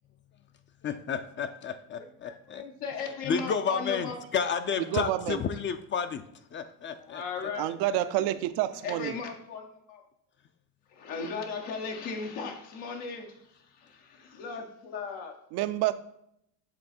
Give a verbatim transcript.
The government got them tax if we live for it. Alright. And gotta collect your tax money. And gotta collect him tax money. Blood clot. Remember